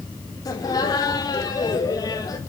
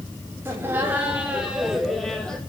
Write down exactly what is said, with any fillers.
(no speech)